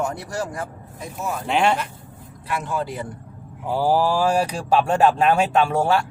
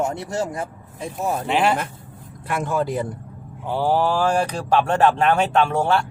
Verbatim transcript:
ต่อนี้เพิ่มครับไอ้ท่อไหนฮะข้างท่อเดียนอ๋อก็คือปรับระดับน้ำให้ต่ำลงละ